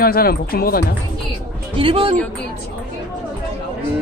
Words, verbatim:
한 사람 복숭 먹었냐? 일본 여기 지금